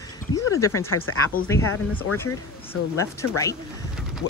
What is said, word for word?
These are the different types of apples they have in this orchard. So left to right,